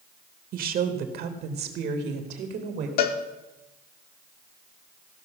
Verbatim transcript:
He showed the cup and spear he had taken away.